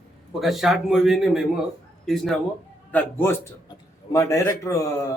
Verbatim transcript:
ఒక షార్ట్ మూవీని మేము తీసినాము, ద గోస్ట్. మా డైరెక్టర్